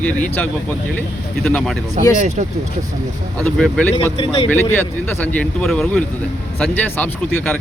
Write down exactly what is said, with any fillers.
Reach ಆಗಬೇಕು ಅಂತೇಳಿ ಇದನ್ನ ಮಾಡಿರೋದು. ಅದು ಬೆಳಿಗ್ಗೆ ಬೆಳಿಗ್ಗೆ ಹತ್ತರಿಂದ ಸಂಜೆ ಎಂಟೂವರೆವರೆಗೂ ಇರ್ತದೆ. ಸಂಜೆ ಸಾಂಸ್ಕೃತಿಕ ಕಾರ್ಯಕ್ರಮ